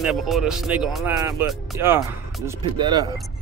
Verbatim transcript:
Never ordered a snake online, but y'all just pick that up.